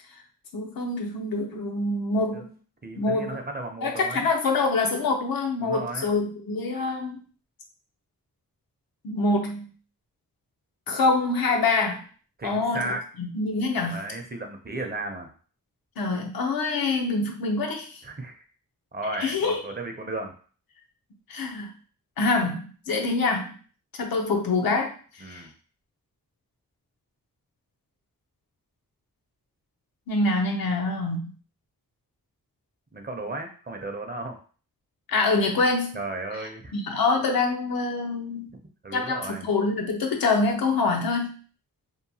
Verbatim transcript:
Số không thì không được rồi. Một. Thì tự nhiên nó phải bắt đầu bằng một. Chắc chắn là số đầu là số một đúng không? Đúng một rồi. Rồi với một không hai ba. Chính xác. Nhìn thế nhỉ? Đấy, suy luận một tí ở ra mà. Trời ơi, mình phục mình quá đi. Rồi, của David của Đường. À, dễ thế nhỉ? Cho tôi phục thù cái. Ừ. Nhanh nào, nhanh nào. Mình câu đố ấy, không phải tớ đố đâu. À, ừ nhỉ, quên. Trời ơi. Ờ, tôi đang uh, nhắc nhắc phục thù, tôi cứ chờ nghe câu hỏi thôi.